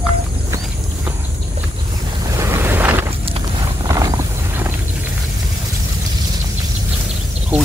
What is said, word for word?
Ui.